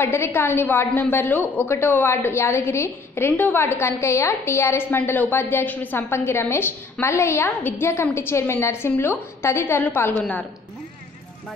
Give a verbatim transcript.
వడ్డరి colony ward మెంబర్లు ఒకటో ward Yadagiri, రెండో వార్డు కనకయ్య, టీఆర్ఎస్ మండల ఉపాధ్యక్షుడు సంపంగి రమేష్, మల్లయ్య, విద్యా కమిటీ చైర్మన్ నరసింహులు తదితరులు పాల్గొన్నారు.